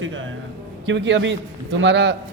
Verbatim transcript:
क्योंकि अभी तुम्हारा